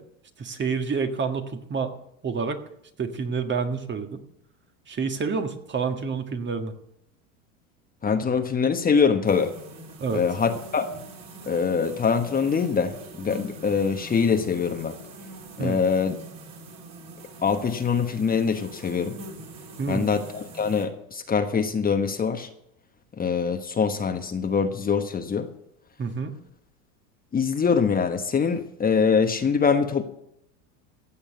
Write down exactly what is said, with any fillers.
işte seyirci ekranda tutma olarak işte filmleri beğendiğini söyledin. Şeyi seviyor musun? Tarantino'nun filmlerini. Tarantino'nun filmlerini seviyorum tabii. E, Evet. hatta e, Tarantino'nun değil de e, şeyi de seviyorum ben. Hı. E, Al Pacino'nun filmlerini de çok seviyorum. Hı. Bende hatta bir tane Scarface'in dövmesi var. E, son sahnesinde The World Is Yours yazıyor. Hı hı. İzliyorum yani. Senin e, şimdi ben bir top